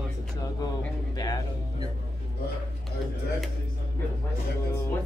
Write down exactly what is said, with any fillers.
It'll go bad.